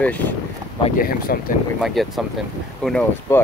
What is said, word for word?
fish, might get him something, we might get something, who knows. But